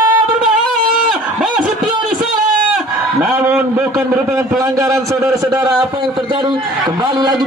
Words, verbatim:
masih Tio di sana, namun bukan merupakan pelanggaran saudara-saudara. Apa yang terjadi? Kembali lagi